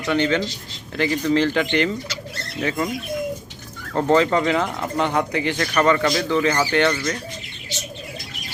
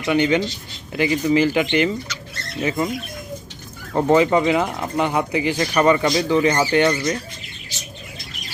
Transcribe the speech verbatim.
টা নেবেন। এটা কিন্তু মেলটা টেম, দেখুন ও ভয় পাবে না, আপনার হাত থেকে এসে খাবার খাবে, দৌড়ে হাতে আসবে।